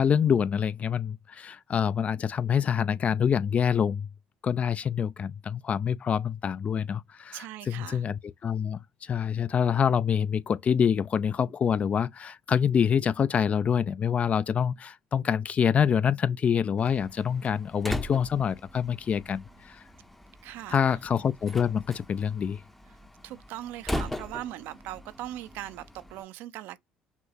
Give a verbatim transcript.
เรื่องด่วน อะไรอย่างเงี้ย มัน เอ่อ มันอาจจะทำให้สถานการณ์ทุกอย่างแย่ลงก็ได้เช่นเดียวกัน ทั้งความไม่พร้อมต่าง ๆ ด้วยเนาะ ใช่ซึ่ง ค่ซึ่งะ อันนี้ก็ ใช่ ๆ ถ้า ถ้าเรามี มีกฎที่ดีกับคนในครอบครัว หรือว่าเขายินดีที่จะเข้าใจเราด้วยเนี่ย ไม่ว่าเราจะต้อง ต้องการเคลียร์ ณ เดี๋ยวนั้นทันที หรือว่าอยากจะต้องการเอาเว้นช่วงสักหน่อยแล้วค่อยมาเคลียร์กัน ค่ถ้าะ เขาเข้าใจด้วยมันก็จะเป็นเรื่องดี ถูกต้องเลยค่ะ เพราะว่าเหมือนแบบเราก็ต้องมีการแบบตกลงซึ่งกันและ